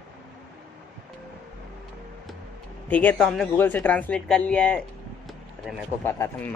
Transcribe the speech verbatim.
ठीक है, तो हमने गूगल से ट्रांसलेट कर लिया है। अरे मेरे को पता था मैं